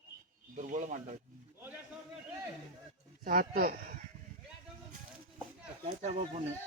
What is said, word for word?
दुर्बल मारता सात क्या चाबा पुणे